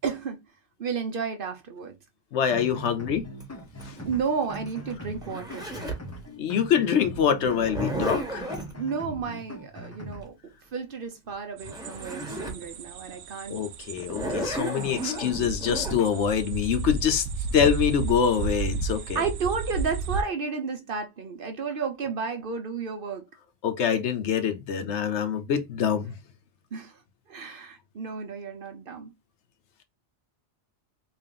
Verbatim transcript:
We'll enjoy it afterwards. Why, are you hungry? No, I need to drink water. You can drink water while we talk. No, my uh, you know filter is far away from where I'm sitting right now, and I can't. Okay, okay. So many excuses just to avoid me. You could just tell me to go away. It's okay. I told you that's what I did in the starting. I told you, okay, bye, go do your work. Okay, I didn't get it then. I'm, I'm a bit dumb. No, no, you're not dumb.